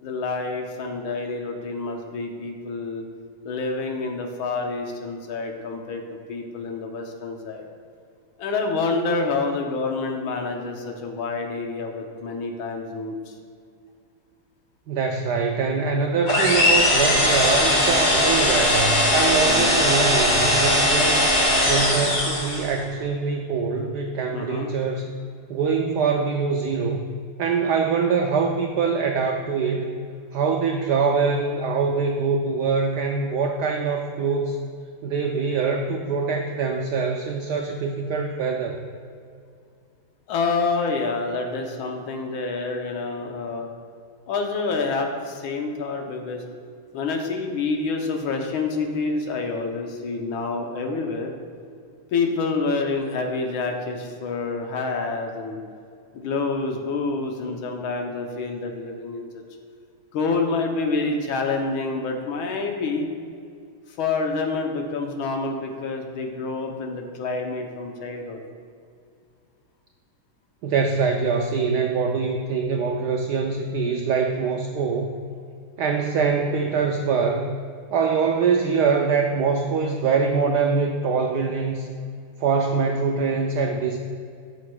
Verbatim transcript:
The life and daily routine must be people living in the far eastern side compared to people in the western side. And I wonder how the government manages such a wide area with many time zones. That's right. And another thing about Russia is the food weather. I noticed in the movies that winters could be extremely cold with Mm-hmm. temperatures going far below zero. And I wonder how people adapt to it, how they travel, how they go to work, and what kind of clothes they wear to protect themselves in such difficult weather. Oh yeah, that is something there, you know. Uh, also, I have the same thought because when I see videos of Russian cities, I always see now everywhere people wearing heavy jackets for hats and gloves, boots, and sometimes I feel that living in such cold might be very challenging, but might be for them it becomes normal because they grow up in the climate from childhood. That's right, Yasin. And what do you think about Russian cities like Moscow and Saint Petersburg? I always hear that Moscow is very modern with tall buildings, fast metro trains, and busy